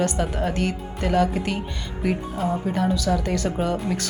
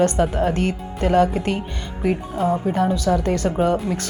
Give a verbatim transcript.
असतात. आधी त्याला किती पीठ पिठानुसार ते सगळं मिक्स